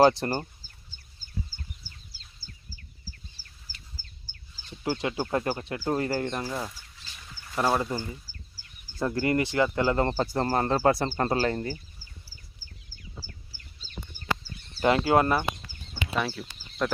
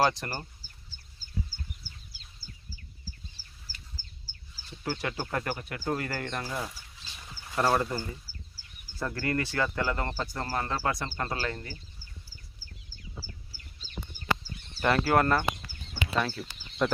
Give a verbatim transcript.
వచ్చును. చుట్టూ చెట్టు ప్రతి ఒక్క చెట్టు ఇదే విధంగా కనబడుతుంది. గ్రీనిష్గా తెల్లదోమ పచ్చదోమ హండ్రెడ్ పర్సెంట్ కంట్రోల్ అయింది. థ్యాంక్ యూ అన్న, థ్యాంక్ యూ.